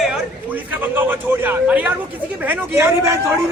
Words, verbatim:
यार पुलिस का बंदा को छोड़ यार। अरे यार वो किसी की बहन होगी यार, बहन थोड़ी